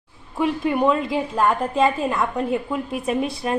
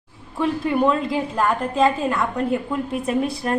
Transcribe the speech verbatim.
Kulfi mould घेतला. आता त्यात आहे ना आपण हे कुल्फीचं मिश्रण